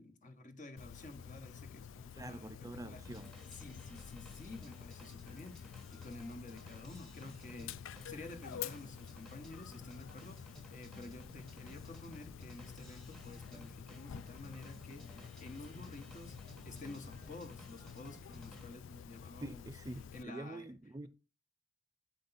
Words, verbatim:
al gorrito de graduación, ¿verdad? Ese que es como... Claro, el gorrito de graduación. Sí, sí, sí, sí, me parece súper bien. Y con el nombre de cada uno. Creo que sería de preguntar a nuestros compañeros si están de acuerdo, eh, pero yo te quería proponer que en este evento pues planifiquemos de tal manera que en los gorritos estén los apodos, los apodos con los cuales nos llamamos. Sí, sí, en la... muy, muy...